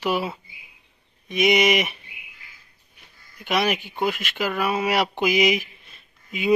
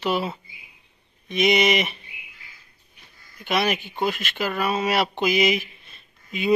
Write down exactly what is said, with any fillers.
तो ये दिखाने की कोशिश कर रहा हूँ मैं आपको। ये यू